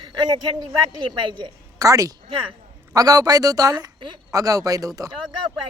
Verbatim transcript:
અને ઠંડી બાટલી પાઈ છે કાળી. હા અગાઉ પાઈ દઉં તો હાલે? અગાઉ પાઈ દઉં તો અગાઉ પાઈ